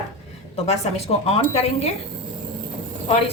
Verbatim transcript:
तो बस हम इसको ऑन करेंगे और